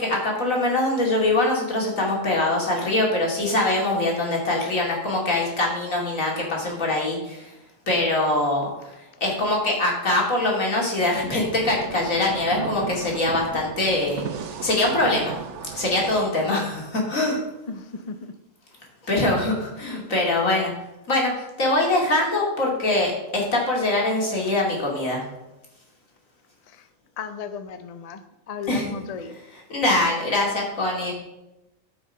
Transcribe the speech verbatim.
Acá por lo menos donde yo vivo nosotros estamos pegados al río, pero sí sabemos bien dónde está el río, no es como que hay caminos ni nada que pasen por ahí, pero es como que acá por lo menos si de repente cayera nieve es como que sería bastante, sería un problema, sería todo un tema. Pero, pero bueno, bueno, te voy dejando porque está por llegar enseguida mi comida. Anda a comer nomás, hablamos otro día. Dale, gracias Connie.